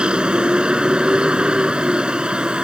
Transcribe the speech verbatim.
(no speech)